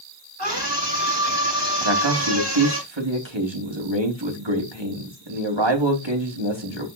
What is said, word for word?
Kakashi, the feast for the occasion was arranged with great pains, and the arrival of Genji's messenger